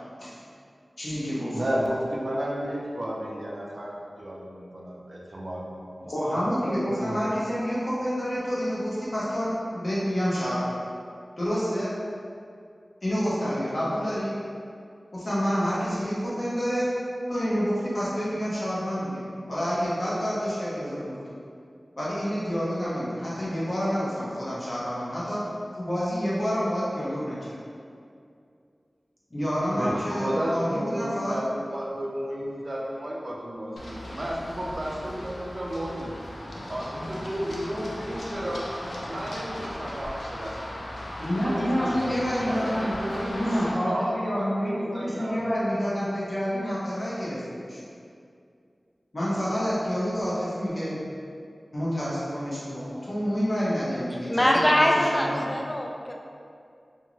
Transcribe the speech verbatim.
چیزی که نه گفتی. گفتی منم یک بار به یه نفر دیالوگ میکنم اعتماد میکنم. خب همون دیگه گفتم هر کسی هم یک اوپن داره، تو اینو گفتی پس تو هم بهت میگم شهروند. درسته؟ اینو گفتم دیگه، قبول داری؟ گفتم منم هر کسی یک اوپن داره، تو اینو گفتی پس بهت میگم شهروند دیگه. حالا اگه بد برداشت کردی یا درست گفتی، ولی عین دیالوگ هم نبود. حتی یه بارم نگفتم خودم شهروندم، حتی تو بازی یه بارم باهات دیالوگ نکردم. یارام هم مگه که خودت عالی بودن، اونجوری فقط زد رو ما... به موین زد رو مایک باتون بازی میکنه. من اتفاق بسته بودم گفتم موین عاطفه بره بیرون میدونی چرا من نمیتونستم حرف بزنم. نه این اصلا یه ور میدادم عاطفه یا موین کدومشون یه ور میدادن فکر کردین حق رأی گرفته میشد. من فقط از دیالوگ عاطفه میگه متاسفم اشتباه کنم. تو موین رأی ندی دیگه، من جایی هم رأی دادم شما سه رو که